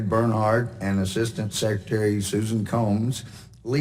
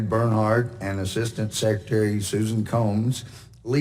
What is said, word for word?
Bernhardt and Assistant Secretary Susan Combs